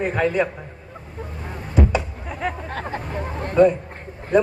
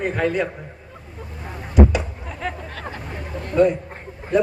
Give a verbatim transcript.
ไม่มีใครเรียกเลย